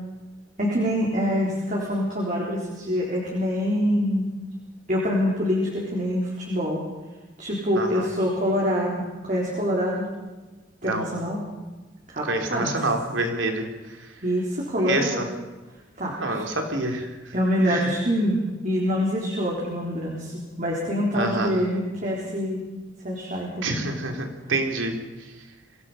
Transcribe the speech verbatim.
É que nem, é, você está falando agora para assistir, é que nem, eu para mim política é que nem futebol. Tipo, eu Aham. sou colorado, conhece Colorado Não, Internacional? conheço Capaz. Internacional, vermelho. Isso, Conheço? Colorado. Não, eu Tá. não sabia. É o melhor time. E não existe outro no Rio Grande do Sul. Mas tem um tal Aham. de que é se, se achar, entendeu? Entendi.